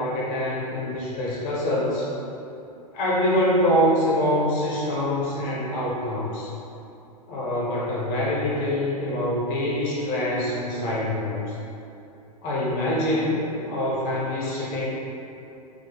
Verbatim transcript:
marketing in these discussions, everyone talks about systems and outcomes, uh, but a very little about daily stress and side effects. I imagine uh, families sitting